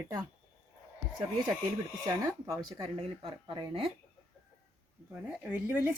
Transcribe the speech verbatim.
കേട്ടോ. ചെറിയ ചട്ടിയിൽ പിടിപ്പിച്ചാണ്. അപ്പോൾ ആവശ്യക്കാരുണ്ടെങ്കിൽ പറയണേ. അതുപോലെ വലിയ വലിയ